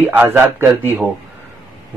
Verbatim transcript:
आजाद कर दी हो,